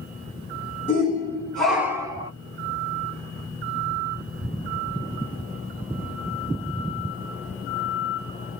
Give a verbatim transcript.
(no speech)